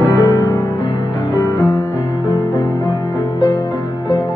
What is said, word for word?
(no speech)